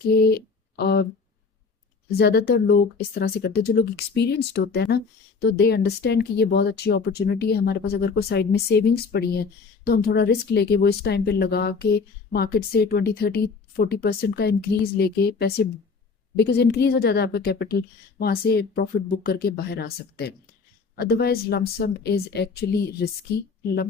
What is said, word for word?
कि ज़्यादातर लोग इस तरह से करते हैं, जो लोग एक्सपीरियंस्ड होते हैं ना, तो दे अंडरस्टैंड कि ये बहुत अच्छी अपॉर्चुनिटी है हमारे पास। अगर कोई साइड में सेविंग्स पड़ी हैं तो हम थोड़ा रिस्क लेके वो इस टाइम पे लगा के मार्केट से ट्वेंटी थर्टी फोर्टी परसेंट का इंक्रीज लेके पैसे, बिकॉज इंक्रीज हो जाता है आपका कैपिटल, वहाँ से प्रॉफिट बुक करके बाहर आ सकते हैं। Otherwise lump sum is actually risky. Lump